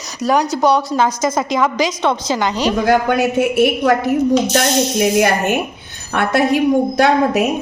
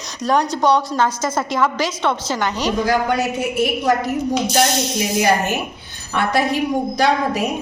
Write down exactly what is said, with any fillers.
Lunch box नाश्त्यासाठी हा best option आहे। बघा आपण इथे एक वाटी मूग डाळ घेतलेली आहे। आता ही मूग डाळ मध्ये